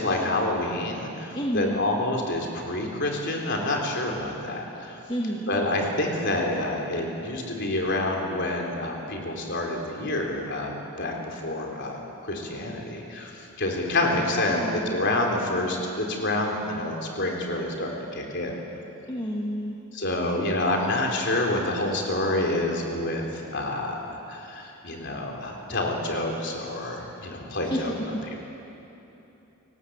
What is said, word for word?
like Halloween that Mhm. almost is pre-Christian, I'm not sure about that. Mhm. But I think that, uh, it used to be around when, uh, people started the year, uh, back before, uh, Christianity, 'cause it kinda makes sense. It's Oh. around the first it's around, you know, when spring's really starting to kick in. Mm. So, you know, I'm not sure what the whole story is with, uh, you know, uh, telling jokes or, you know, playing jokes on people.